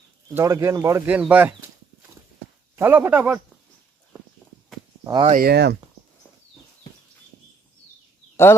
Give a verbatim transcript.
જળગેન બળગેન ભાઈ ચાલો ફટાફટ. હા એમ